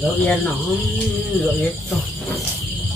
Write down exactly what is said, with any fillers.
Rồi nó rồi to